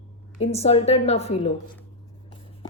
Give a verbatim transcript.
Insulted ना feel हो।